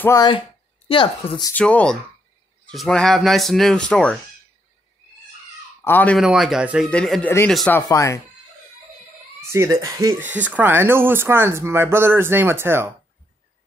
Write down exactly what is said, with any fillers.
Why? Yeah, because it's too old. Just want to have a nice and new store. I don't even know why, guys. They, they, they need to stop fighting. See, that he, he's crying. I know who's crying. It's my brother is named Mattel.